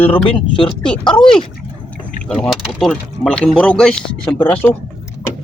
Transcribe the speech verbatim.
Robin, swerte. Aroy! Kalungat putol. Malaking buraw guys. Isang peraso.